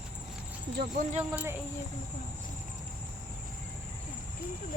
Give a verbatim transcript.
বন জঙ্গলে এই যে কিন্তু